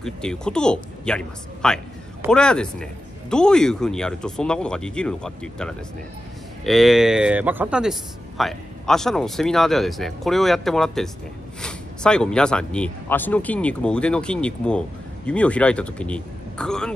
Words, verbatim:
くっていうことをやります。はい。これはですね、どういう風にやるとそんなことができるのかって言ったらですね、えー、まあ簡単です。はい。明日のセミナーではですね、これをやってもらってですね、最後皆さんに足の筋肉も腕の筋肉も弓を開いた時にグーン